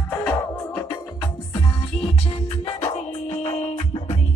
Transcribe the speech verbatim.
सारी जन्नतें